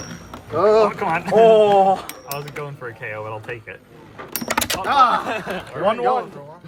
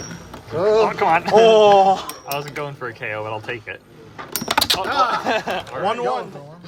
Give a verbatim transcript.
Oh, come on. Oh. I wasn't going for a K O, but I'll take it. one one.